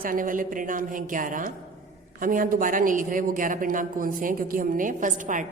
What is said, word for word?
आने वाले परिणाम हैं ग्यारह। हम यहाँ दोबारा नहीं लिख रहे वो ग्यारह परिणाम कौन से हैं, क्योंकि हमने फर्स्ट पार्ट